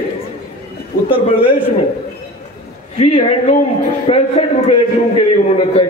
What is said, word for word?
उत्तर प्रदेश में फी हैंडलूम पैंसठ रुपए एक लूम के लिए उन्होंने तय